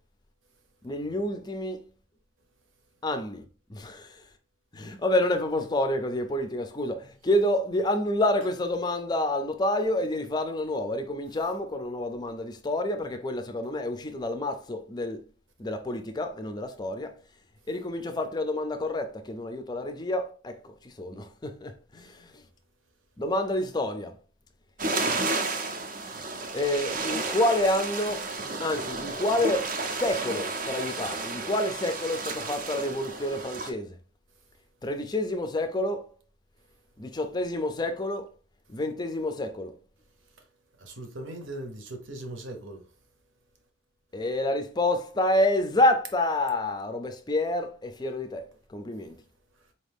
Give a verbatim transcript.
negli ultimi anni. Vabbè, non è proprio storia così, è politica, scusa. Chiedo di annullare questa domanda al notaio e di rifarne una nuova. Ricominciamo con una nuova domanda di storia, perché quella secondo me è uscita dal mazzo del- della politica e non della storia. E ricomincio a farti la domanda corretta, chiedo un aiuto alla regia. Ecco, ci sono. Domanda di storia. Eh, in quale anno, anzi, in quale secolo, per aiutarti, in quale secolo è stata fatta la rivoluzione francese? tredicesimo secolo, diciottesimo secolo, ventesimo secolo. Assolutamente nel diciottesimo secolo. E la risposta è esatta! Robespierre è fiero di te. Complimenti.